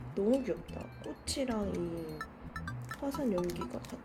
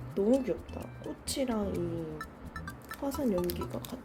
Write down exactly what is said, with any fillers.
너무 귀엽다. 꽃이랑 이 화산 연기가 같이.